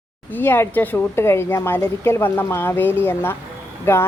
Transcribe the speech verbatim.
ഈ ആഴ്ച ഷൂട്ട് കഴിഞ്ഞ മലരിക്കൽ വന്ന മാവേലി എന്ന ഗാനം